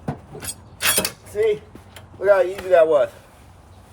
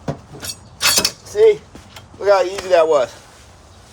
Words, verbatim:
See? Look how easy that was.